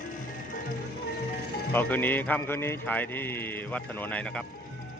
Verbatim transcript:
ก็คืนนี้ค่ำคืนนี้ฉายที่วัดถนนในนะครับ